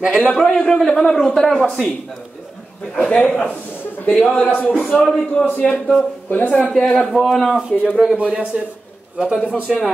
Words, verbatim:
En la prueba yo creo que les van a preguntar algo así. ¿Okay? Derivado del ácido ursólico, ¿cierto? Con esa cantidad de carbono, que yo creo que podría ser bastante funcional.